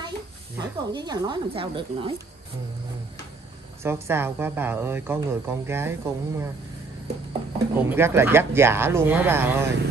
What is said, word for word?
Hỏi con chứ giờ nói làm sao được nói. Ừ. Xót xa quá bà ơi, có người con gái cũng cũng rất là vất vả luôn á bà ơi.